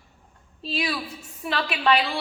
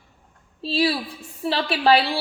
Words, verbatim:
You've snuck in my